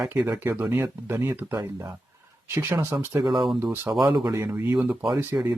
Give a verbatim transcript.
ಯಾಕೆ ಇದಕ್ಕೆ ಧ್ವನಿಯ ಧ್ವನಿ ಎತ್ತುತ್ತಾ ಇಲ್ಲ? ಶಿಕ್ಷಣ ಸಂಸ್ಥೆಗಳ ಒಂದು ಸವಾಲುಗಳೇನು? ಈ ಒಂದು ಪಾಲಿಸಿ ಅಡಿಯಲ್ಲಿ